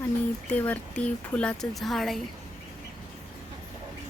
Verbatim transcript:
आणि ते वरती फुलाचं झाड आहे.